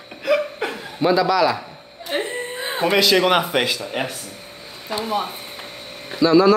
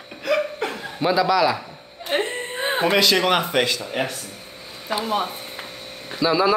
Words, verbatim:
Manda bala. Como eles chegam na festa, é assim. Então mostra. Não, não, não.